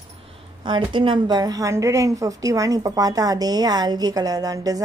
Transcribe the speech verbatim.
அடுத்து number one fifty-one இப்போ பார்த்தா அதே algae கலர் தான். டிசைன்